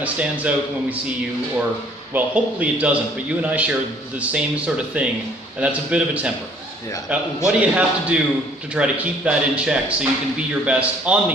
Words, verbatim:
stands out when we see you, or, well, hopefully it doesn't, but you and I share the same sort of thing, and that's a bit of a temper. Yeah. Uh, what do you have to do to try to keep that in check so you can be your best on the